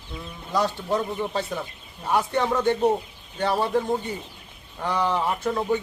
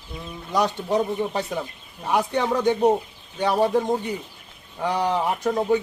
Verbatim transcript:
Last বড় বছর পাইছিলাম। আজকে আমরা দেখবো যে আমাদের মুরগি আটশো নব্বই